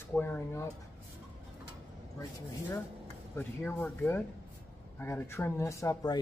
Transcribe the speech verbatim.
squaring up right through here, but here we're good. I got to trim this up right